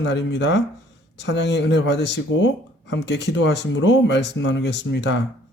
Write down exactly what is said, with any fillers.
날입니다. 찬양의 은혜 받으시고 함께 기도하심으로 말씀 나누겠습니다.